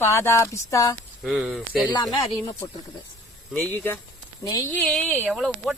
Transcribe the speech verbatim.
பாதா பிஸ்தா எல்லாமே அதிகமா போட்டிருக்குது. நெய்யுக்கா நெய் எவ்வளவு போட்டு